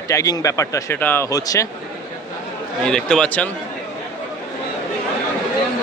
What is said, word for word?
Tagging ব্যাপারটা সেটা হচ্ছে, এই দেখতে পাচ্ছেন।